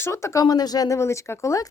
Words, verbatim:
Що така в мене вже невеличка колекція.